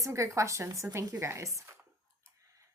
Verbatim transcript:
some good questions, so thank you guys.